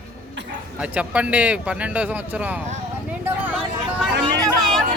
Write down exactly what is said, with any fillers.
అది చెప్పండి. పన్నెండో సంవత్సరం